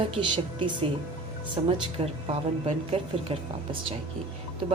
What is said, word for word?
की शक्ति से समझकर पावन बनकर फिर घर वापस जाएगी। तो